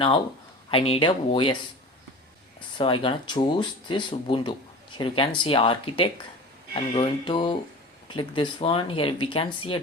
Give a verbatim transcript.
Now I need a O S, so I'm gonna choose this Ubuntu. Here you can see architect. I'm going to click this one. Here we can see a